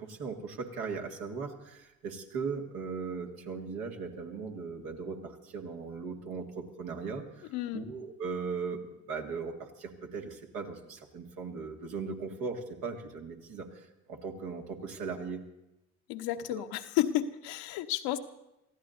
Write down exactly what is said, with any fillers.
Concernant ton choix de carrière, à savoir, est-ce que, heu, tu envisages véritablement de, bah, de repartir dans l'auto-entrepreneuriat Mmh. ou, heu, bah, de repartir peut-être, je sais pas, dans une certaine forme de de zone de confort, je sais pas, je vais dire une bêtise, hein, en tant que en tant que salarié? Exactement. Je pense